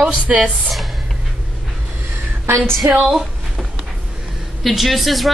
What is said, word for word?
Roast this until the juices run